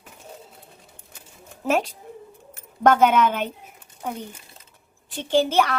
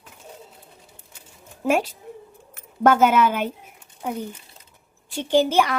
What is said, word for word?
next bagara rice, అది చికెన్ది